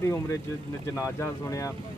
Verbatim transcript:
ਦੀ ਉਮਰ 'ਚ ਜਨਾਜ਼ਾ ਸੁਣਿਆ